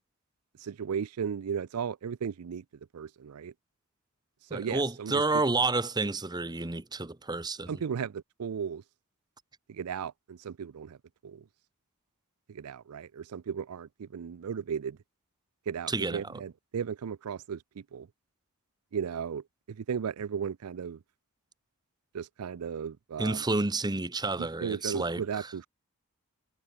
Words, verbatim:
situation. You know, it's all everything's unique to the person, right? So Right. yes, Well, some of there those are a people lot of things that are unique to the some person. people have the tools to get out, and some people don't have the tools to get out, right? Or some people aren't even motivated to get out To because get they haven't out. had they haven't come across those people. You know, if you think about everyone kind of just kind of uh, Influencing each other. influence It's others like, without control,